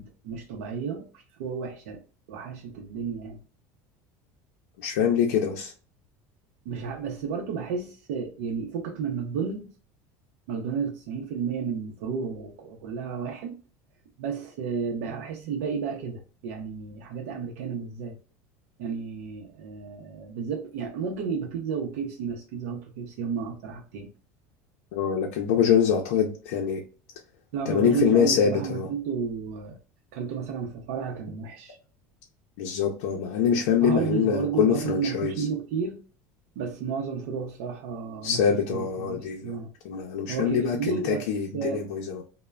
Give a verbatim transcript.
مش طبيعية وحشة وحشة وحشة الدنيا يعني. مش فاهم ليه كده بس. مش ع... بس برضو بحس يعني فكك من ماكدونالدز. ماكدونالدز تسعين في المية من فروعه كلها واحد. بس آه، بحس الباقي بقى كده يعني حاجات أمريكانة بالذات. يعني آه، بالذات يعني ممكن يبقى بيتزا وكيف سي، بس بيتزا هات وكيف سي هما أكتر حاجتين. اه لكن بابا جونز اعتقد يعني لا بابا جونز ثمانين في المية عمره ثابت بصراحة اهو. كلته. كلته مثلا في فرع كان وحش. بالظبط اه، مع اني مش فاهم ليه، مع هارديز ان برضو كله رغم إن مفيش فرانشايز منه كتير، بس معظم فروع الصراحة نفس ثابت الكلام اه. دي خالص. آه. طب ما انا مش هو فاهم ليه كي بقى اف سي كنتاكي بس الدنيا بايظه.